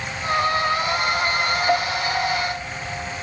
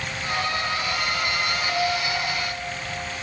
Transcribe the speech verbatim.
(no speech)